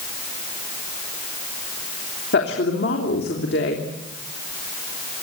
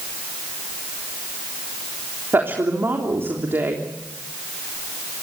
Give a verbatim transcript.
Such were the morals of the day.